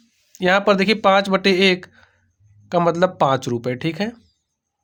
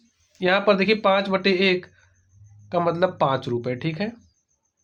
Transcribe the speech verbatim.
यहाँ पर देखिए पाँच बटे एक का मतलब पाँच रुपये, ठीक है।